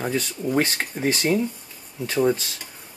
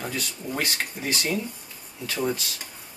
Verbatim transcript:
I'll just whisk this in until it's